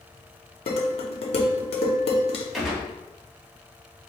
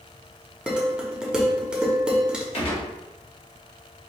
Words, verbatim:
(no speech)